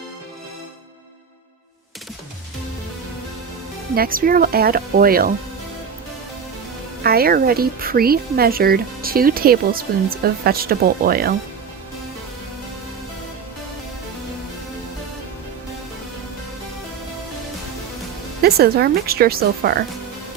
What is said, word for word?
Next we will add oil. I already pre-measured two tablespoons of vegetable oil. This is our mixture so far.